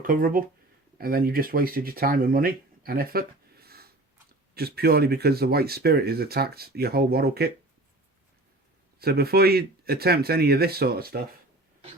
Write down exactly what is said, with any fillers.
recoverable, and then you've just wasted your time and money and effort, just purely because the White Spirit has attacked your whole model kit. So before you attempt any of this sort of stuff,